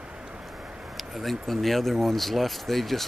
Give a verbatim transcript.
I think when the other ones left, they just